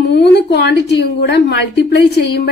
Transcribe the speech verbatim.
മൂന്ന് ക്വാണ്ടിറ്റിയും കൂടെ മൾട്ടിപ്ലൈ ചെയ്യുമ്പോൾ